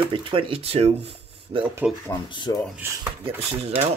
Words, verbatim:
Should be twenty-two little plug plants. So I'll just get the scissors out.